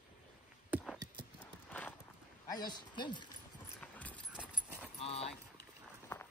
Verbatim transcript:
はい、よし、ケン。はーい。